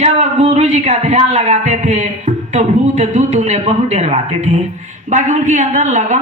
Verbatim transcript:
जब गुरुजी का ध्यान लगाते थे तो भूत दूत उन्हें बहुत डरवाते थे, बाकी उनके अंदर लगन